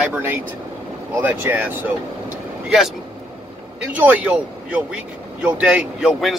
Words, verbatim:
hibernate, all that jazz. So you guys enjoy your your week, your day, your Wednesday.